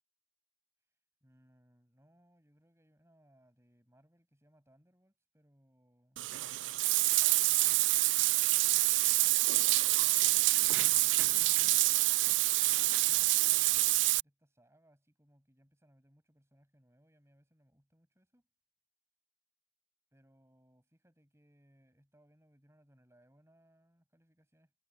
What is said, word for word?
Mm, no, yo creo que hay una de Marvel que se llama Thunderbolts, pero de esta saga, así como que ya empiezan a meter mucho personaje nuevo y a mí a veces no me gusta mucho eso. Pero fíjate que he estado viendo que tiene una tonelada de buenas calificaciones.